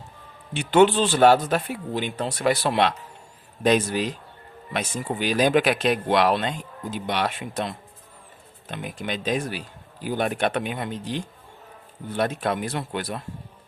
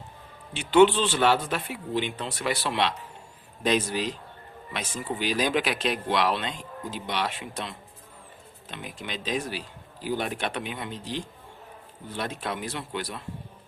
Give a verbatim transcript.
de todos os lados da figura. Então você vai somar dez vezes mais cinco vezes. Lembra que aqui é igual, né? O de baixo, então também aqui mede dez vezes. E o lado de cá também vai medir o lado de cá, a mesma coisa, ó.